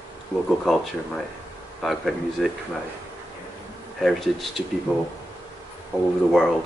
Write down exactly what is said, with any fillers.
local culture, my bagpipe music, my heritage to people all over the world.